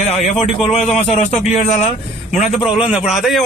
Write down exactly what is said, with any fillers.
ए forty कोलवाळचो मातसो रस्तो clear जाला म्हणून आतां प्रॉब्लेम ना, पण आतां